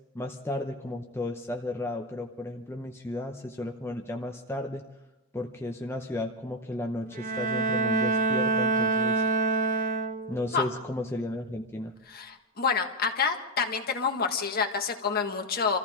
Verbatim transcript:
más tarde, como todo está cerrado, pero por ejemplo en mi ciudad se suele comer ya más tarde porque es una ciudad como que la noche está siempre muy despierta, entonces no sé No, cómo sería en Argentina. bueno, acá también tenemos morcilla, acá se come mucho